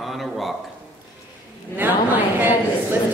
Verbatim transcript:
on a rock. Now my head is lifted